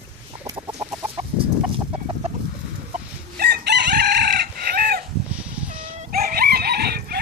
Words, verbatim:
(no speech)